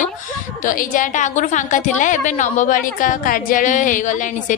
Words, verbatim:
तो ये जगह आगुरी फांका थिला एबे नवबालिका कार्यालय हो गलानी से